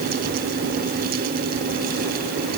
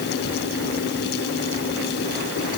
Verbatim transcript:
(no speech)